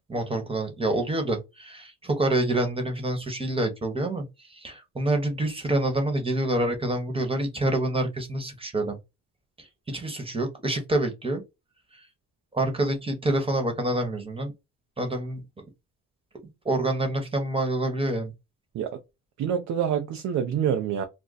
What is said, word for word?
motor kullan. Ya oluyor da çok araya girenlerin falan suçu illaki oluyor ama onlarca düz süren adama da geliyorlar arkadan vuruyorlar. İki arabanın arkasında sıkışıyor adam. Hiçbir suçu yok. Işıkta bekliyor. Arkadaki telefona bakan adam yüzünden adamın organlarına falan mal olabiliyor yani. Ya bir noktada haklısın da bilmiyorum ya.